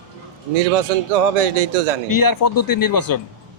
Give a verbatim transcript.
নির্বাচন তো হবে, এটাই তো জানি। পিআর পদ্ধতির নির্বাচন